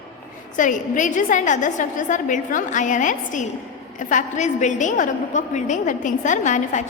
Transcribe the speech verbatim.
Sorry, bridges and other structures are built from iron and steel. A factory is building or a group of buildings that things are manufactured.